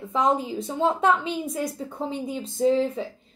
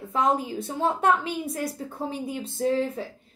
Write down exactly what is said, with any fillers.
values. And what that means is becoming the observer.